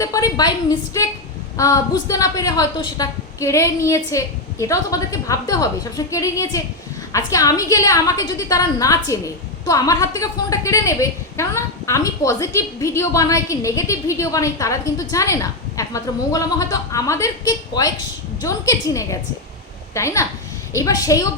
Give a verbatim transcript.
পারে by mistake বুঝতে না পেরে হয়তো সেটা কেড়ে নিয়েছে, এটাও তোমাদেরকে ভাবতে হবে। সবসময় কেড়ে নিয়েছে, আজকে আমি গেলে আমাকে যদি তারা না চেনে তো আমার হাত থেকে ফোনটা কেড়ে নেবে, কেননা আমি পজিটিভ ভিডিও বানাই কি নেগেটিভ ভিডিও বানাই তারা কিন্তু জানে না। একমাত্র মঙ্গলামা হয়তো আমাদেরকে কয়েকজনকে চিনে গেছে, তাই না? এবার সেই